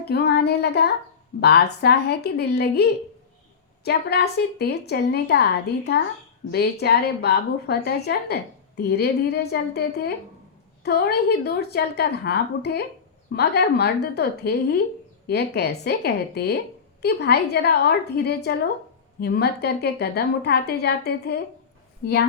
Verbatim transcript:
क्यों आने लगा, बादशाह है कि दिल लगी। चपरासी तेज चलने का आदी था। बेचारे बाबू फतेहचंद धीरे धीरे चलते थे। थोड़ी ही दूर चलकर हाँफ उठे, मगर मर्द तो थे ही, यह कैसे कहते कि भाई जरा और धीरे चलो। हिम्मत करके कदम उठाते जाते थे। यहाँ